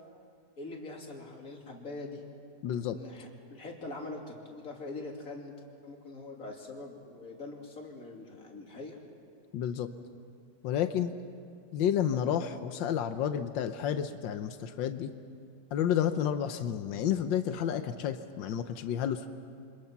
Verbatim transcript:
ايه اللي بيحصل حوالين الحبايه دي. بالظبط. الحته اللي عملت الطوب ده فقدر يتخلى، ممكن هو يبقى السبب وده اللي وصله للحقيقه. بالظبط. ولكن ليه لما راح وسأل على الراجل بتاع الحارس بتاع المستشفيات دي قالوا له ده مات من اربع سنين، مع ان في بدايه الحلقه كان شايفه، مع انه ما كانش بيهلسه.